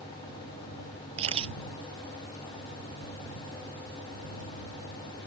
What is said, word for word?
(no speech)